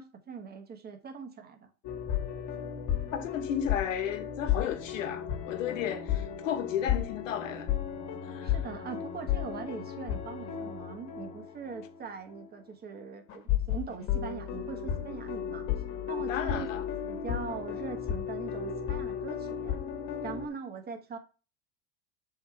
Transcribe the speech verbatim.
的氛围就是调动起来的。啊，这么听起来真好有趣啊！我都有点迫不及待那天的到来了。是的啊，不过这个我也需要你帮我一个忙，你不是在那个就是行懂西班牙，你会说西班牙语吗？那我当然了，比较热情的那种西班牙的歌曲，然后呢，我再挑。